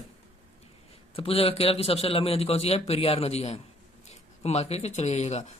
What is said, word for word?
तो पूछेगा केरल की सबसे लंबी नदी कौन सी है, पेरियार नदी है, तो मार्क करके चले जाइएगा।